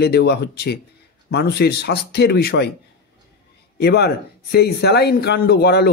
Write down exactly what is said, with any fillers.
দেওয়া হচ্ছে মানুষের স্বাস্থ্যের বিষয়। এবার সেই স্যালাইন কাণ্ড গড়ালো